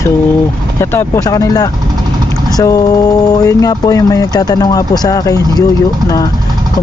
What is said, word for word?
So shout out po sa kanila. So yun nga po, yung may nagtatanong nga po sa akin, Yoyo, na